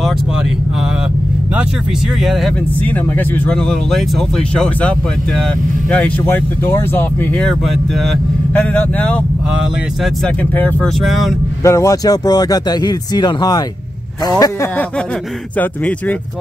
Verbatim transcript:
Box body. Uh, not sure if he's here yet. I haven't seen him. I guess he was running a little late, so hopefully he shows up. But uh, yeah, he should wipe the doors off me here. But uh, headed up now. Uh, like I said, second pair, first round. Better watch out, bro. I got that heated seat on high. Oh yeah, buddy. What's up, Dimitri?